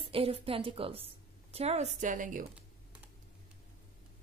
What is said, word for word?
Eight of Pentacles. Tarot is telling you